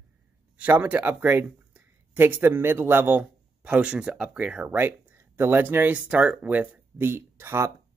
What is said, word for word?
Shaman to upgrade takes the mid-level potions to upgrade her, right? The legendaries start with the top